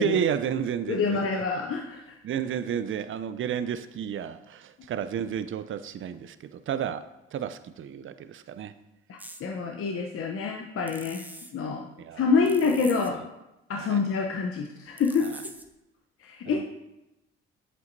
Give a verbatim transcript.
いやいや、全然全然。全然全然、あの、ゲレンデスキーヤーから全然上達しないんですけど、ただ、ただ好きというだけですかね。でもいいですよね、やっぱりね。の寒いんだけど、遊んじゃう感じ。え